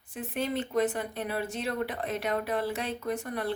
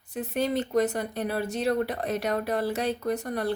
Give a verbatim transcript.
से same equation energy रो गोटे एटा गोटे अलग इक्वेशन अलग